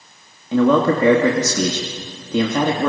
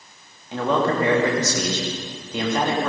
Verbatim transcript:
In a well-prepared written speech, the emphatic word